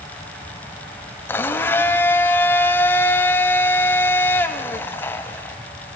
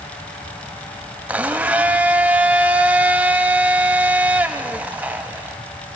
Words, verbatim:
(no speech)